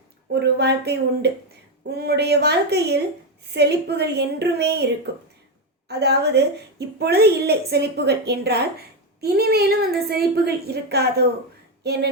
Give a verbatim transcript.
ஒரு வாழ்க்கை உண்டு. உன்னுடைய வாழ்க்கையில் செழிப்புகள் என்றுமே இருக்கும். அதாவது இப்பொழுது இல்லை செழிப்புகள் என்றால் இனிமேலும் அந்த செழிப்புகள் இருக்காதோ என